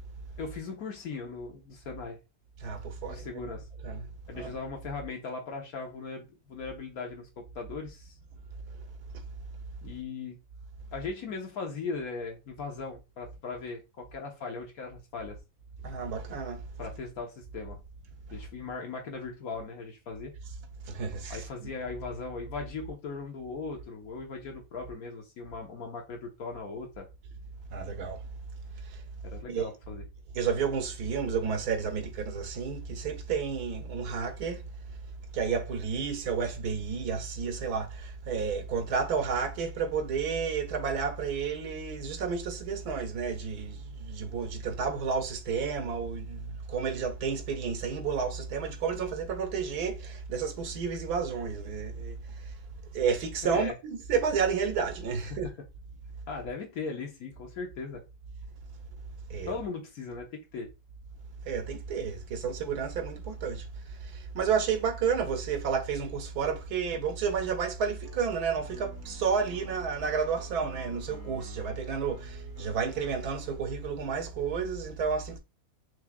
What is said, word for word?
Eu fiz um cursinho no, do Senai Ah, por de fora, então. segurança. É. A gente usava uma ferramenta lá para achar vulnera- vulnerabilidade nos computadores e a gente mesmo fazia é, invasão para ver qual que era a falha, onde que eram as falhas, Ah, bacana. para testar o sistema. A gente, em, ma- em máquina virtual, né? A gente fazia. Aí fazia a invasão, invadia o computador um do outro, ou invadia no próprio mesmo, assim, uma, uma máquina virtual na outra. Ah, legal. Era legal pra fazer. Eu já vi alguns filmes, algumas séries americanas assim, que sempre tem um hacker, que aí a polícia, o F B I, a C I A, sei lá, é, contrata o hacker para poder trabalhar para ele justamente dessas questões, né? De, de, bu- de tentar burlar o sistema, ou como ele já tem experiência em burlar o sistema, de como eles vão fazer para proteger dessas possíveis invasões, né? É ficção, É. mas é baseado em realidade, né? Ah, deve ter ali, sim, com certeza. É, Todo mundo precisa, né? Tem que ter. é, tem que ter. A questão de segurança é muito importante. Mas eu achei bacana você falar que fez um curso fora, porque é bom que você já vai, já vai se qualificando, né? Não fica só ali na, na graduação, né? No seu curso. Já vai pegando, já vai incrementando o seu currículo com mais coisas. Então, assim,